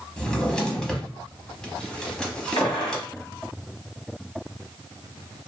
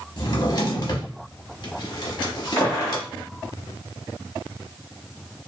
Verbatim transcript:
(no speech)